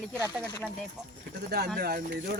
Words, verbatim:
ரத்த கட்டுக்கலாம் தேய்ப்போம். கிட்டத்தட்ட அந்த அந்த இதோட